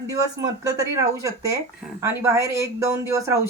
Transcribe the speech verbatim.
दिवस म्हटलं तरी राहू शकते आणि बाहेर एक दोन दिवस राहू